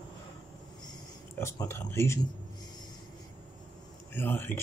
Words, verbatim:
Erstmal dran riechen. Ja, riecht